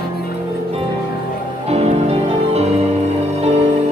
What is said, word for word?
(no speech)